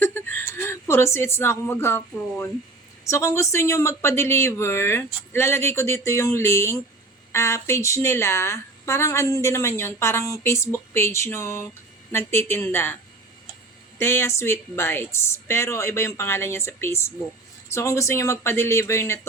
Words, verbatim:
Puro sweets na ako maghapon. So, kung gusto nyo magpa-deliver, ilalagay ko dito yung link, uh, page nila. Parang ano din naman yun, parang Facebook page nung nagtitinda. Thea Sweet Bites. Pero, iba yung pangalan niya sa Facebook. So, kung gusto nyo magpa-deliver nito,